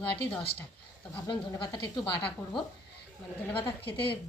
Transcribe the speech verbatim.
আটি দশ টাকা। তো ভাবলাম ধনেপাতাটা একটু বাটা করব, মানে ধনেপাতা খেতে